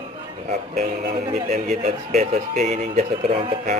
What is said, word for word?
After ng meet and greet at special screening dyan sa Toronto,